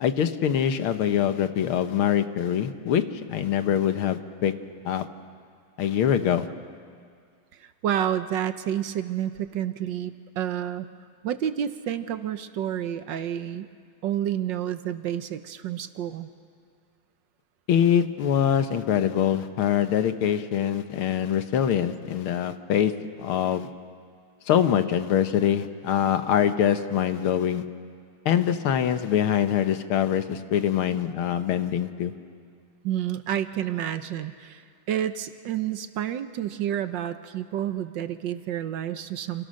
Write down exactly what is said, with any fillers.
I just finished a biography of Marie Curie, which I never would have picked up a year ago. Wow, that's a significant leap. Uh, what did you think of her story? I only know the basics from school. It was incredible, her dedication and resilience in the face of so much adversity uh, are just mind blowing. And the science behind her discoveries is pretty mind uh, bending too. Hmm, I can imagine. It's inspiring to hear about people who dedicate their lives to something